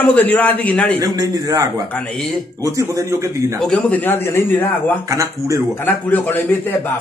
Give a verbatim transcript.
mutheni urathigina ri riu ni ni ndiragwa kana ii guti mutheni ukithigina ungi mutheni urathigina ni ndiragwa kana kurirwo kana kurirwo kana imite ba